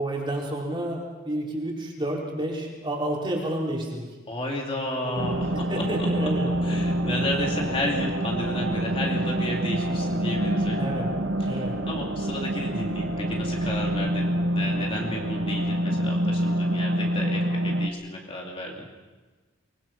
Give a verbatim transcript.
O evden sonra bir, iki, üç, dört, beş, a altı ev falan değiştirdik. Hayda! Ya, neredeyse her yıl, pandemiden beri her yılda bir ev değişmişsin diyebiliriz, öyle mi? Aynen, evet. Tamam, sıradakini dinleyeyim. Peki nasıl karar verdin? Eee, neden memnun değildin mesela taşındığın yerde de ev ev değiştirme kararı verdin?